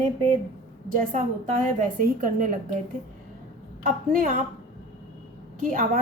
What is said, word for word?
पे जैसा होता है वैसे ही करने लग गए थे। अपने आप की आवाज़